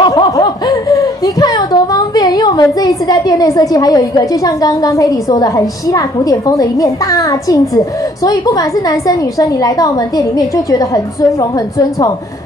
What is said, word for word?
你看有多方便，因为我们这一次在店内设计还有一个，就像刚刚 Teddy 说的，很希腊古典风的一面大镜子，所以不管是男生女生，你来到我们店里面就觉得很尊荣、很尊崇。